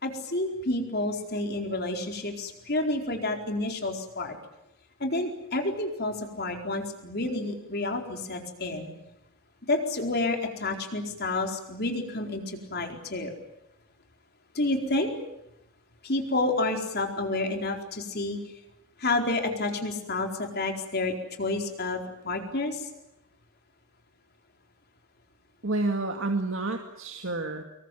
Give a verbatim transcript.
I've seen people stay in relationships purely for that initial spark, and then everything falls apart once really reality sets in. That's where attachment styles really come into play too. Do you think people are self-aware enough to see how their attachment styles affects their choice of partners? Well, I'm not sure.